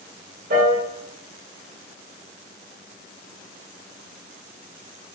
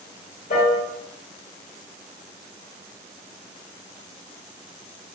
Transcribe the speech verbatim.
(no speech)